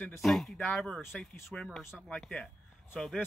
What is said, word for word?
into safety diver or safety swimmer or something like that. So this